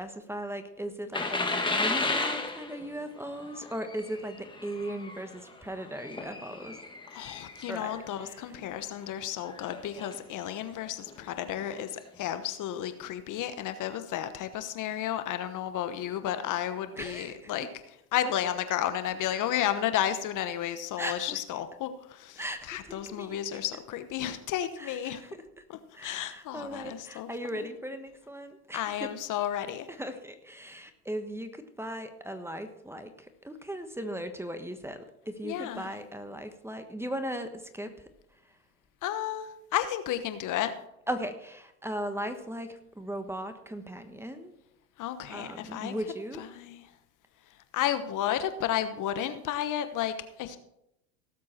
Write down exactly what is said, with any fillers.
Specify, like, is it like a kind of U F Os, or is it like the alien versus predator U F Os? Oh, you know, those comparisons are so good because alien versus predator is absolutely creepy, and if it was that type of scenario, I don't know about you, but I would be like, I'd lay on the ground and I'd be like, okay, I'm gonna die soon anyway, so let's just go. Oh, God, those movies are so creepy. Take me. Oh, that is so funny. Are you ready for the next one? I am so ready. Okay. If you could buy a lifelike, kind of similar to what you said. If you yeah. could buy a lifelike, do you want to skip? Uh, I think we can do it. Okay. A lifelike robot companion. Okay. Um, if I would could you? buy, I would, but I wouldn't buy it like. A,